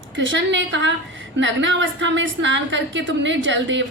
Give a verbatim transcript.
कृष्ण ने कहा, नग्न अवस्था में स्नान करके तुमने जल देव